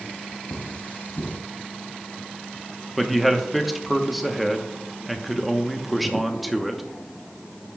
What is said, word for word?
But he had a fixed purpose ahead and could only push on to it.